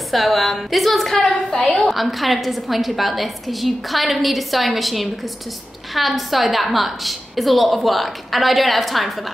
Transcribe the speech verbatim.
So um, this one's kind of a fail. I'm kind of disappointed about this because you kind of need a sewing machine because to hand sew that much is a lot of work and I don't have time for that.